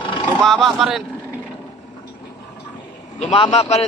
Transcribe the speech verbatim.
Tumama pa rin. Tumama pa rin.